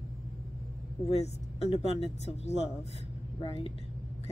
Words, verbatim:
with an abundance of love, right?